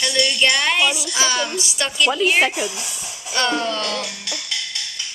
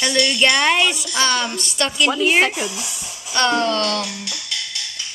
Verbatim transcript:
Hello guys, um stuck in here. Seconds. Um